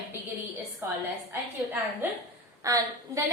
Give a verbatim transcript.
degree is called as acute angle, and the